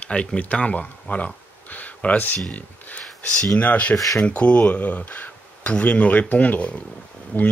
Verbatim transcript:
avec mes timbres, voilà. Voilà, si, si Ina Shevchenko euh, pouvait me répondre, ou